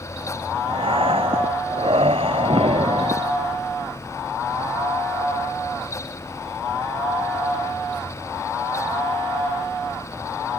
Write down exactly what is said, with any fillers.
(no speech)